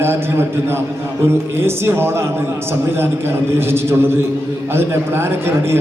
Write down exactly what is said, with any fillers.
ാറ്റിന് പറ്റുന്ന ഒരു A C ഹാളാണ് സംവിധാനിക്കാൻ ഉദ്ദേശിച്ചിട്ടുള്ളത്. അതിൻ്റെ പ്ലാനൊക്കെ റെഡി